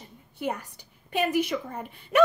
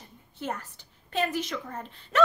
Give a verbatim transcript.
he asked. Pansy shook her head. No,